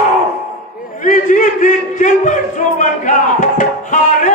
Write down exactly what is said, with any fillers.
विजित चिल्पर सोबन का